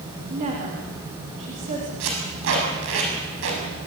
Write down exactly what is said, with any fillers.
Never. She says